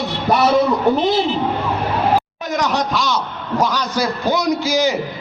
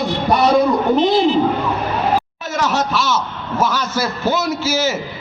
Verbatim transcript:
दारुल उलूम लग रहा था, वहां से फोन किए